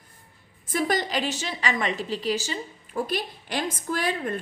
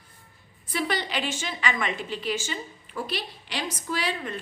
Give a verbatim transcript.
Simple addition and multiplication. Okay, m square will